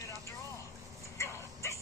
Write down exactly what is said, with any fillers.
After all.